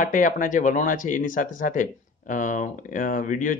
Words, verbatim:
માટે આપણા જે વલણો છે એની સાથે સાથે વિડીયો